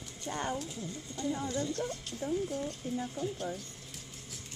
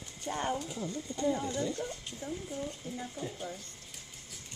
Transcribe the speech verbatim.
Ciao. Oh, no, don't go. Don't go in a concourse.